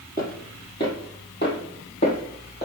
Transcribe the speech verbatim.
(no speech)